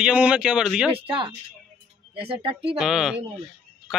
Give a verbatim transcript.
ये मुंह में क्या भर दिया? जैसे टट्टी भर दी मुंह में।